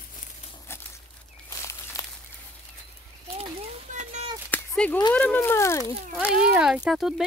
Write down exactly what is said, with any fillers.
Segura, mamãe. Aí, ó, tá tudo bem.